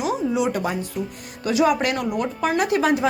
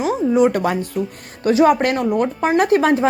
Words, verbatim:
લોટ બાંધશું. તો જો આપણે એનો લોટ પણ નથી બાંધવાનો